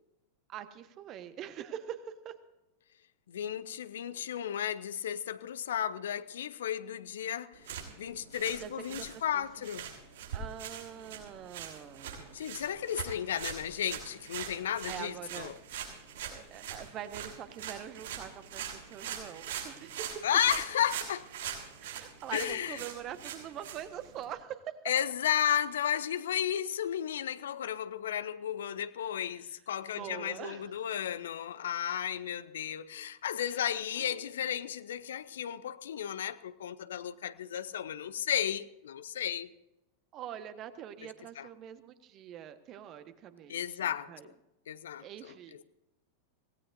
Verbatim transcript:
Aqui foi. vinte, vinte e um, é de sexta para o sábado. Aqui foi do dia vinte e três Da para o vinte segunda e pra sexta. quatro. Ah. Gente, será que eles estão enganando a gente, que não tem nada É, agora, disso? eh, vai ver, eles só quiseram juntar com a festa de São João. Falaram: "Vamos comemorar tudo numa coisa só". Exato, eu acho que foi isso, menina, que loucura. Eu vou procurar no Google depois, qual que é o dia mais Boa. longo do ano. Ai, meu Deus. Às vezes aí é diferente do que aqui um pouquinho, né, por conta da localização, mas não sei, não sei. Olha, na Vou teoria é pra ser o pesquisar. mesmo dia, teoricamente, Exato, mas exato. enfim. Ex